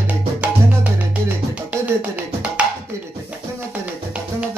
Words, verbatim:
tere ke takana tere tere ke tere tere ke tere tere takana tere ke takana